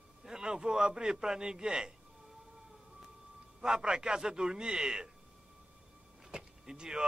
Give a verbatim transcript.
Eu não vou abrir para ninguém. Vá para casa dormir. Idiota.